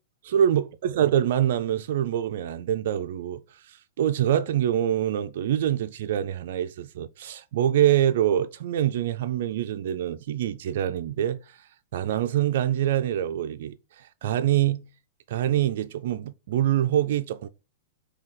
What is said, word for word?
술을 먹 의사들 만나면 술을 먹으면 안 된다 그러고 또 저 같은 경우는 또 유전적 질환이 하나 있어서 모계로 천 명 중에 한 명 유전되는 희귀 질환인데 다낭성 간 질환이라고 이게 간이 간이 이제 조금 물혹이 조금